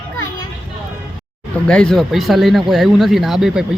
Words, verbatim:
તો ગાઈસ હવે પૈસા લઈને કોઈ આવ્યું નથી ને આ બે પૈસા